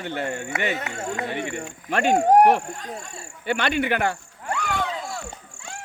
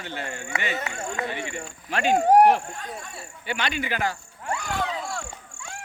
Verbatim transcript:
இதே இருக்கு மார்ட்டின் போ. ஏ மார்ட்டின் இருக்காடா.